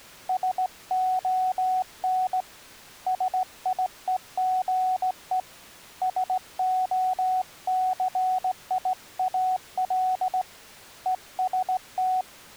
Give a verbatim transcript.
(no speech)